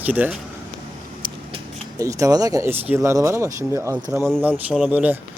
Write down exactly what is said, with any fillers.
iki de. E, ilk defa derken eski yıllarda var ama şimdi antrenmandan sonra böyle